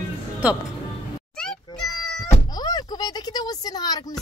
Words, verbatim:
طب اوه الكوبايه ده كده وسط نهارك.